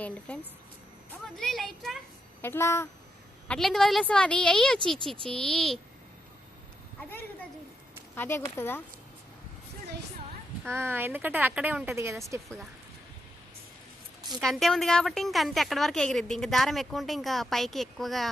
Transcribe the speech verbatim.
ఏంటి ఫ్రెండ్స్ ఎట్లా అట్లా ఎందుకు వదిలేస్తావు? అది అయ్యో చీచి అదే గుర్తుందా? ఎందుకంటే అక్కడే ఉంటుంది కదా స్టిఫ్గా. ఇంకంతే ఉంది కాబట్టి ఇంకంతే అక్కడి వరకు ఎగిరిద్ది. ఇంకా దారం ఎక్కువ ఉంటే ఇంకా పైకి ఎక్కువగా